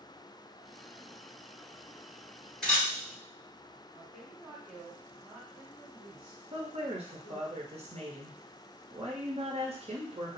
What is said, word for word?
But where is the father of this maiden? Why do you not ask him for